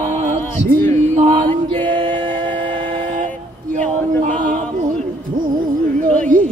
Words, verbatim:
아침만개 영암을 불러